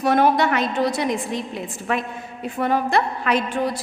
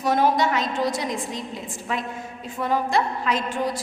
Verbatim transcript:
one of the hydrogen is replaced by if one of the hydrogen